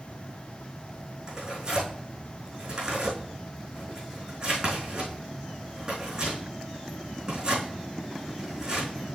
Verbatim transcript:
(no speech)